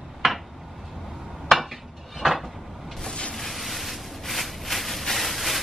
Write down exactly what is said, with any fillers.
(no speech)